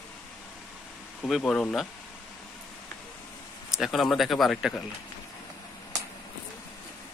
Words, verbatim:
খুবই বড় ওড়না। এখন আমরা দেখাবো আরেকটা কালার।